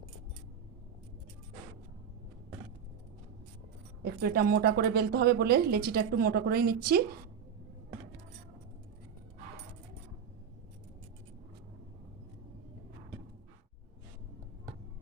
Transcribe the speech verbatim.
একটু এটা মোটা করে বেলতে হবে বলে লেচিটা একটু মোটা করেই নিচ্ছি।